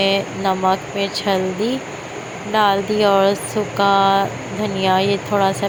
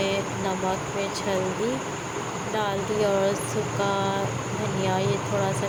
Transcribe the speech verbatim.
नमक, मिर्च, हल्दी डाल दी और सूखा धनिया ये थोड़ा सा